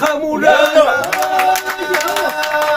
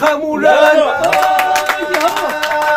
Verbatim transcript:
开幕人。